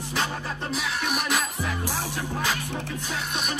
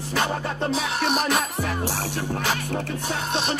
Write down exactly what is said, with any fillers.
Now I got the Mac in my knapsack, lounging black, smoking sacks up and